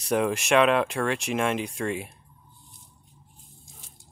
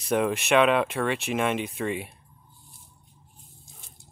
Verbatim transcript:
So shout out to Richie ninety-three.